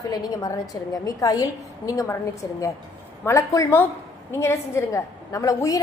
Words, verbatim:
நீங்க மரணிச்சிருங்க. மீகாயில் நீங்க மரணிச்சிருங்க. மலக்குல் மௌத் நீங்க என்ன செஞ்சிருங்க, நம்மள உயிரை